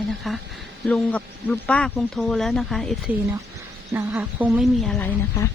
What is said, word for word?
นะคะลุงกับลุงป้าคงโทรแล้วนะคะเอฟซีเนาะนะคะคงไม่มีอะไรนะคะ